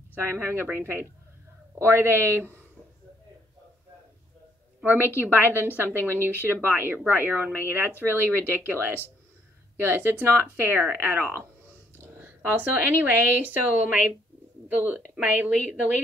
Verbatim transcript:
Sorry, I'm having a brain fade. Or they, or make you buy them something when you should have bought your, brought your own money. That's really ridiculous. Yes, it's not fair at all. Also, anyway, so my, the, my, the lady